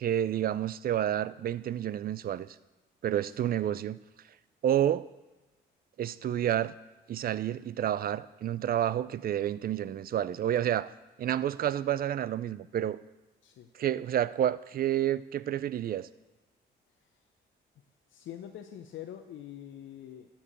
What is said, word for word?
que, digamos, te va a dar veinte millones mensuales, pero es tu negocio, o estudiar y salir y trabajar en un trabajo que te dé veinte millones mensuales. Obvio, o sea, en ambos casos vas a ganar lo mismo, pero Sí. ¿qué, o sea, cua- qué, qué preferirías? Siéndote sincero y